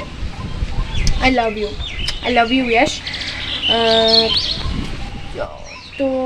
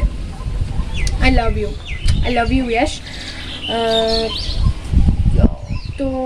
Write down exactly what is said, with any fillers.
I love you. I love you, Yash. Uh, तो